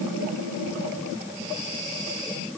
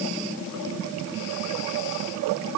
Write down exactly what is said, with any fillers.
(no speech)